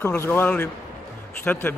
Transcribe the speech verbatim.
Razgovarali štete